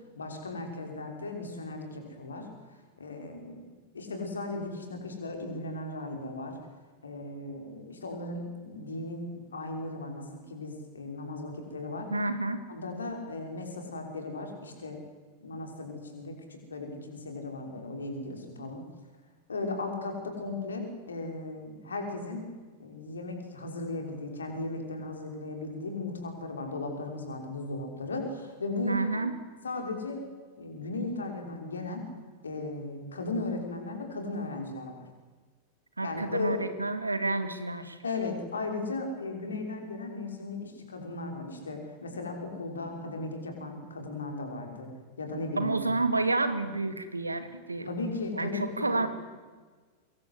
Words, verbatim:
başka merkezlerde misyonerlik yapıyorlar. Ee, işte vesaire dikiş nakışla ilgilenen rahipler var. Ee, işte onların dinin ayinleri var, nasıl ki biz e, namaz vakitleri var. Orada da e, messa saatleri var. İşte manastırın içinde küçük böyle bir kiliseleri var, oraya gidiyorsun falan. Öyle alt katta komple e, herkesin yemek hazırlayabildiği, kendi yemeklerini hazırlayabildiği bir mutfakları var, dolaplarımız var, buzdolapları. Ve bu sadece e, günün İtalya'dan gelen e, kadın öğretmenler ve kadın öğrenciler var. Yani öğretmen öğrenciler. Evet, ayrıca e, güneyden gelen mevsimli işçi kadınlar var. İşte mesela okulda akademik yapan kadınlar da vardı. Ya da ne bileyim. Ama o zaman bayağı büyük bir yerdi. Tabii ki. Yani çok kalan.